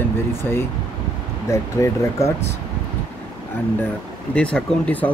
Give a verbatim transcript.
and verify the trade records, and uh, this account is also